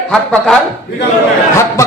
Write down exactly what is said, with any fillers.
হাত পাকার হাত